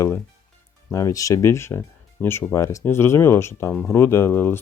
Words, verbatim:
навіть ще більше, ніж у вересні. Зрозуміло, що там грудень,